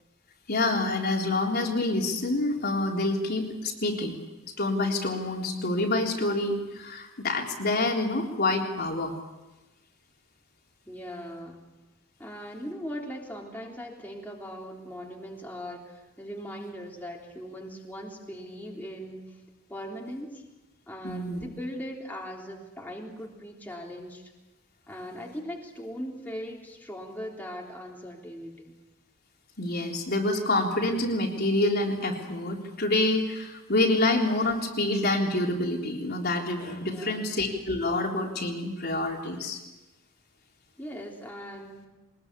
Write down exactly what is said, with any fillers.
Yeah, and as long as we listen, uh, they'll keep speaking, stone by stone, story by story. That's their, you know, quiet power. Yeah. And you know what? Like sometimes I think about monuments are reminders that humans once believed in permanence and they built it as if time could be challenged. And I think like stone felt stronger that uncertainty. Yes, there was confidence in material and effort. Today, we rely more on speed than durability. You know, that dif- Yeah. difference says a lot about changing priorities. Yes, and